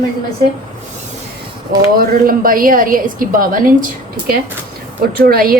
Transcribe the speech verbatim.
में से, और लंबाई आ रही है इसकी बावन इंच, ठीक है, और चौड़ाई